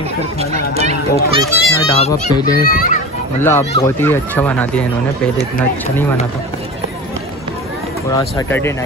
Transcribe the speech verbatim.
वो कृष्णा ढाबा पहले मतलब अब बहुत ही अच्छा बना दिया इन्होंने, पहले इतना अच्छा नहीं बना था। और आज सैटरडे नाइट